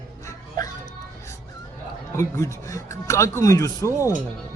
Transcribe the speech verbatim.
어, 그, 그 깔끔해졌어.